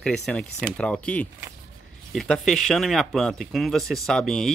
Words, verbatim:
crescendo aqui central aqui, ele tá fechando a minha planta. E como vocês sabem aí,